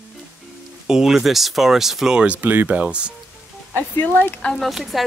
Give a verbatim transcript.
All of this forest floor is bluebells. I feel like I'm most excited